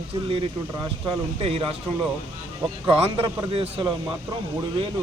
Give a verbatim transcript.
లేనటువంటి రాష్ట్రాలు ఉంటే ఈ రాష్ట్రంలో ఒక్క ఆంధ్రప్రదేశ్లో మాత్రం మూడు వేలు